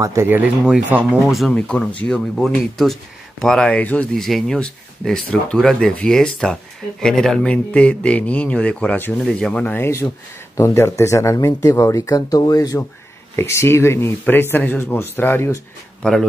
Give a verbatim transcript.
Materiales muy famosos, muy conocidos, muy bonitos para esos diseños de estructuras de fiesta, generalmente de niños, decoraciones les llaman a eso, donde artesanalmente fabrican todo eso, exhiben y prestan esos mostrarios para los